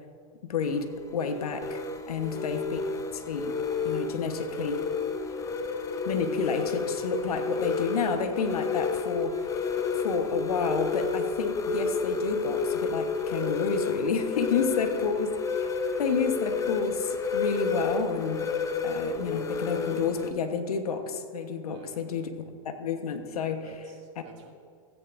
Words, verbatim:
breed way back, and they've been actually, you know, genetically manipulated to look like what they do now. They've been like that for for a while, but I think, yes, they do box, a bit like kangaroos really. They use their paws, they use their paws really well, and uh, you know, they can open doors, but yeah, they do box, they do box, they do do that movement. So uh,